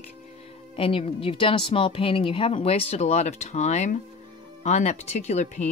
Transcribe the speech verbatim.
and you've, you've done a small painting, you haven't wasted a lot of time on that particular painting.